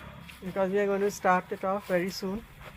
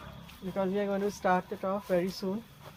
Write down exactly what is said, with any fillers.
because we are going to start it off very soon.